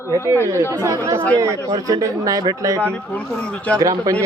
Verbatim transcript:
याचे पर्सेंटेज नाही भेटला ग्रामपंचायत